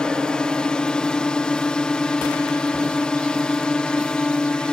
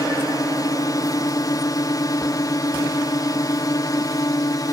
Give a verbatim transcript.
(no speech)